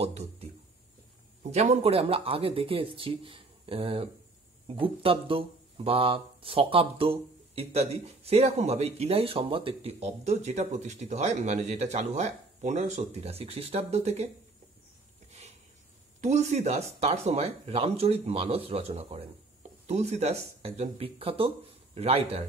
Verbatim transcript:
পদ্ধতি। যেমন করে আমরা আগে দেখে এসেছি গুপ্তাব্দ বা শকাব্দ ইত্যাদি, সেরকমভাবে ইলাহি সম্বত একটি অব্দ যেটা প্রতিষ্ঠিত হয় মানে যেটা চালু হয় পনেরোশো তিরাশি খ্রিস্টাব্দ থেকে। তুলসীদাস তার সময় রামচরিত মানস রচনা করেন। তুলসীদাস একজন বিখ্যাত রাইটার,